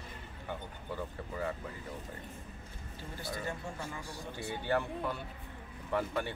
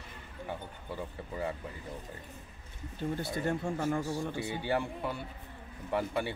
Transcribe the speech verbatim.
সাহস পদক্ষেপৰে আগবাঢ়ি যাব পাৰিম। ইতিমধ্যে ষ্টেডিয়ামখন বানৰ কবলত আছে। ষ্টেডিয়ামখন বানপানী